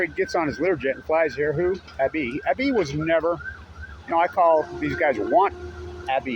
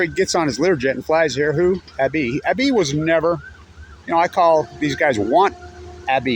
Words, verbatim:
He gets on his Learjet and flies here. Who? Abi. Abi was never, you know, I call these guys want Abi.